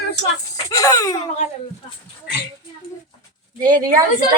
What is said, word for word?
De Riya